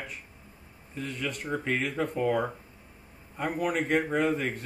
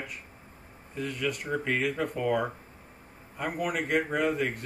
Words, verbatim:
This is just a repeat as before. I'm going to get rid of the existing